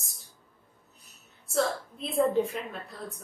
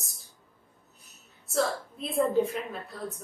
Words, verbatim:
So these are different methods